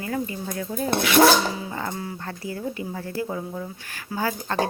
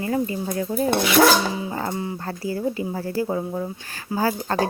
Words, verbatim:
নিলাম ডিম ভাজা করে, ভাত দিয়ে দেবো। ডিম ভাজা দিয়ে গরম গরম ভাত আগে